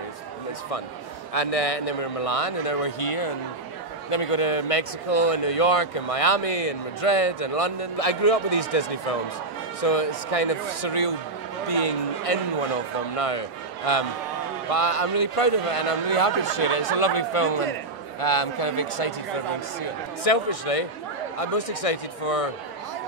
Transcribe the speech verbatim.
It's, it's fun. And, uh, and then we're in Milan, and then we're here, and then we go to Mexico and New York and Miami and Madrid and London. I grew up with these Disney films, so it's kind of surreal being in one of them now. Um, but I'm really proud of it, and I'm really happy to share it. It's a lovely film, and uh, I'm kind of excited for everyone to see it. Selfishly, I'm most excited for